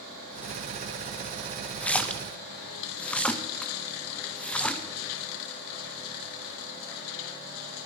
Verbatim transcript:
(no speech)